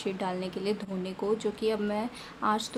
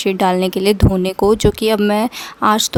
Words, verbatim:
sheet डालने के लिए धोने को, जो कि अब मैं आज तो